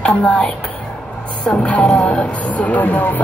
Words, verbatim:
I'm like some kind of supernova.